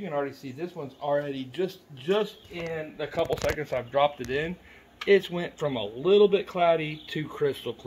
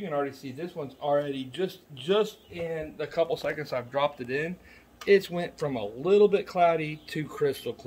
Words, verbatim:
You can already see this one's already just just in the couple seconds I've dropped it in, it's went from a little bit cloudy to crystal clear.